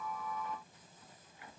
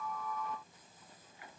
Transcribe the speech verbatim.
(no speech)